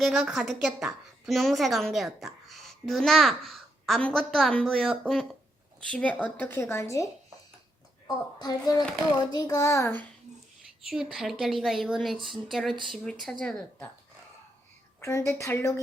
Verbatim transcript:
어깨가 가득했다. 분홍색 안개였다. 누나, 아무것도 안 보여. 응, 집에 어떻게 가지? 어, 달걀아 또 어디가? 휴, 달걀이가 이번에 진짜로 집을 찾아줬다. 그런데 달록이